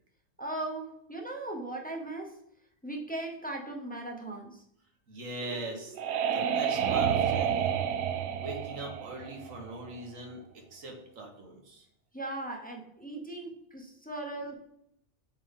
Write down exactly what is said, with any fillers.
Oh, you know what I miss? Weekend cartoon marathons. Yes, the best part of childhood. Waking up early for no reason except cartoons. Yeah, and eating cereal